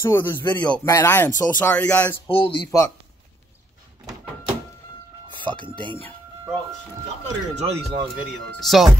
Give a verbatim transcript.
two of this video. Man, I am so sorry, guys. Holy fuck. Fucking dang. Bro, y'all better enjoy these long videos. So,